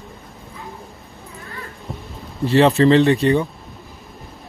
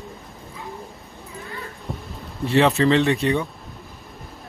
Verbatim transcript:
ये आप फीमेल देखिएगा।